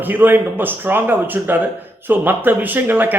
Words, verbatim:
Heroine ரொம்ப ஸ்ட்ராங்காக வச்சுட்டாரு. ஸோ மற்ற விஷயங்கள்லாம்